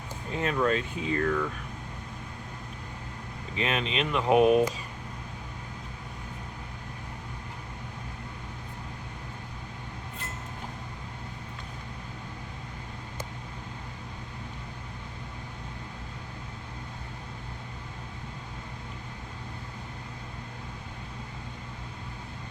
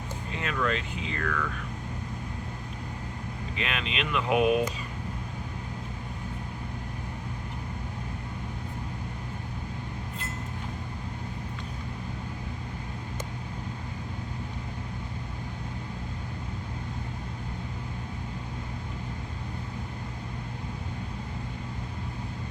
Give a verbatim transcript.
And right here, again in the hole.